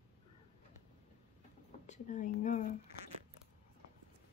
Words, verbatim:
つらいな。